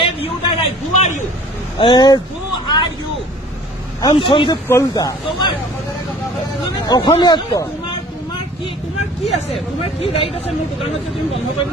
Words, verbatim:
You that I, who are you? Uh, who are you? I'm Sanjay Polda. তোমার ওখানে একটা তোমার তোমার কি তোমার কি আছে তোমার কি রাইট আছে মোর দোকানে তুমি বন্ধ করে